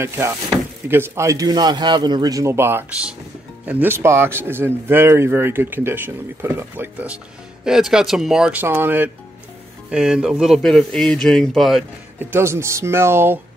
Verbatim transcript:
cap, because I do not have an original box. And this box is in very, very good condition. Let me put it up like this. It's got some marks on it and a little bit of aging, but it doesn't smell